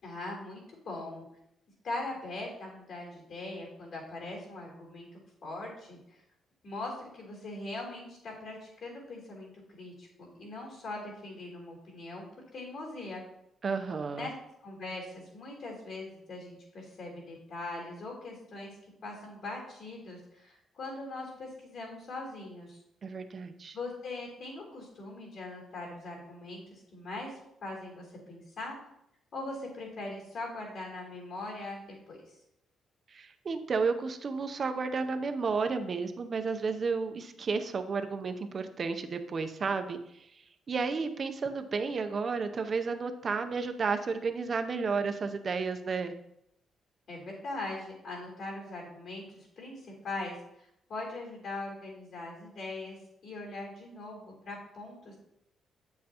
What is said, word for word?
Ah, muito bom. Estar aberta a mudar de ideia quando aparece um argumento forte mostra que você realmente está praticando o pensamento crítico e não só defendendo uma opinião por teimosia. Aham. Nessas conversas, muitas vezes a gente percebe detalhes ou questões que passam batidos quando nós pesquisamos sozinhos. É verdade. Você tem o costume de anotar os argumentos que mais fazem você pensar? Ou você prefere só guardar na memória depois? Então, eu costumo só guardar na memória mesmo, mas às vezes eu esqueço algum argumento importante depois, sabe? E aí, pensando bem agora, talvez anotar me ajudasse a organizar melhor essas ideias, né? É verdade, anotar os argumentos principais pode ajudar a organizar as ideias e olhar de novo para pontos.